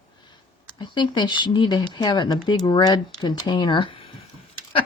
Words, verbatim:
I think they should need to have it in a big red container.